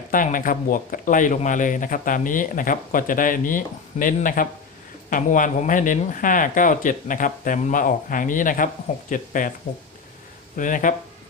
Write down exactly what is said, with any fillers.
ตั้งนะครับบวกไล่ลงมาเลยนะครับตามนี้นะครับก็จะได้อันนี้เน้นนะครับเมื่อวานผมให้เน้นห้าเก้าเจ็ดนะครับแต่มันมาออกหางนี้นะครับหกเจ็ดแปดหกเลยนะครับ